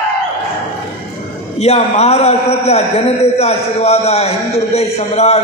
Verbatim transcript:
या महाराष्ट्रातल्या जनतेचा आशीर्वाद आहे. हिंदुहृदय सम्राट